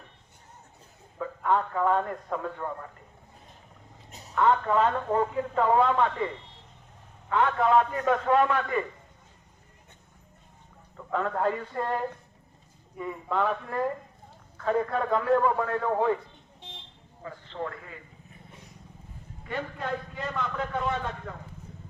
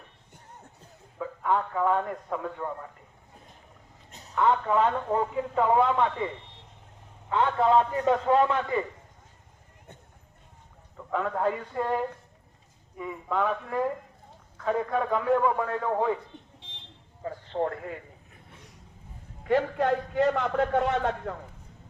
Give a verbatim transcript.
પણ આ કળાને સમજવા માટે, આ કળાને ઓળખીને ટળવા માટે, આ કળાથી બસવા માટે તો અણધાર્યું છે એ માણસને ખરેખર ગમે એવો બનેલો હોય પણ છોડે નહીં. કેમ કે આ કેમ આપણે કરવા લાગી જાઉં,